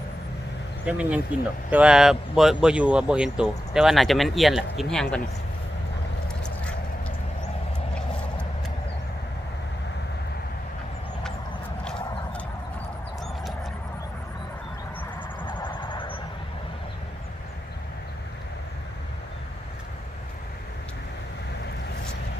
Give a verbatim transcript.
จะมันยังกินหรอกแต่ว่าบ่บ่อยู่บ่เห็นตัวแต่ว่าน่าจะมันเอียนแหละกินแห้งปานนี้